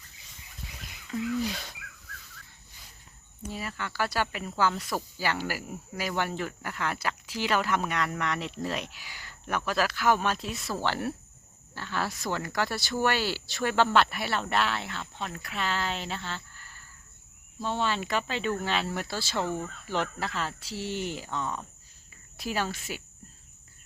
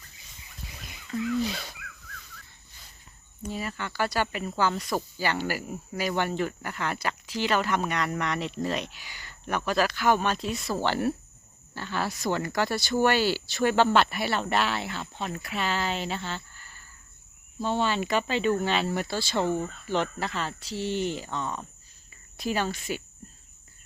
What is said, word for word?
นี่นะคะก็จะเป็นความสุขอย่างหนึ่งในวันหยุดนะคะจากที่เราทำงานมาเหน็ดเหนื่อยเราก็จะเข้ามาที่สวนนะคะสวนก็จะช่วยช่วยบำบัดให้เราได้ค่ะผ่อนคลายนะคะเมื่อวานก็ไปดูงานมอเตอร์โชว์รถนะคะที่อ๋อที่รังสิต